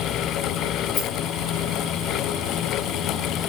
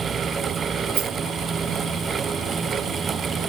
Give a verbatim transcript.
(no speech)